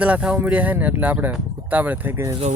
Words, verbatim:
પેલા થવા મળ્યા છે ને એટલે આપણે ઉતાવળ થઈ ગઈ જો